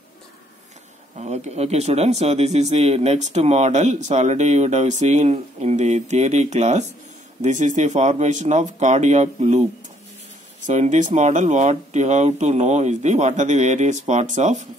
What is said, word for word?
Okay, okay students, so this is the next model. So already you would have seen in the theory class, this is the formation of cardiac loop. So in this model what you have to know is the what are the various parts of